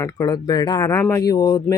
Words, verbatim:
ಮಾಡ್ಕೊಳ್ಳೋದು ಬೇಡ. ಆರಾಮಾಗಿ ಹೋದ್ಮೇಲೆ